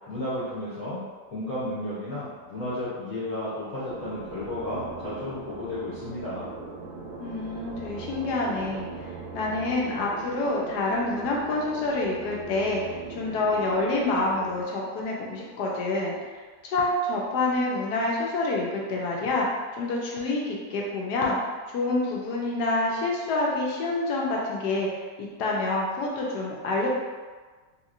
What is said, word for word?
문학을 통해서 공감 능력이나 문화적 이해가 높아졌다는 결과가 자주 보고되고 있습니다. 음, 되게 신기하네. 나는 앞으로 다른 문화권 소설을 읽을 때 좀 더 열린 마음으로 접근해 보고 싶거든. 처음 접하는 문화의 소설을 읽을 때 말이야, 좀 더 주의 깊게 보면 좋은 부분이나 실수하기 쉬운 점 같은 게 있다면 그것도 좀 알려